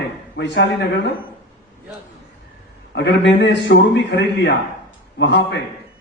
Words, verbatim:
वैशाली नगर में, अगर मैंने शोरूम ही खरीद लिया वहां पे